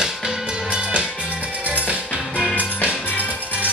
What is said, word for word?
(no speech)